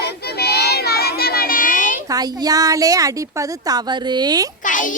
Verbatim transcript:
கையாலே அடிப்பது தவறு.